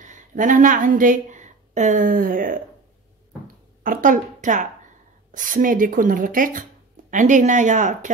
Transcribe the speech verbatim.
إذا هنا عندي آه رطل تاع السميد يكون الرقيق، عندي هنايا